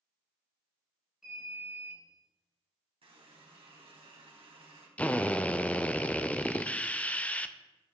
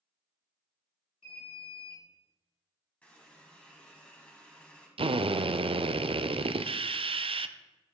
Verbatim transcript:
(no speech)